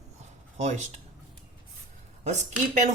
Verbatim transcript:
hoist. હવે skip and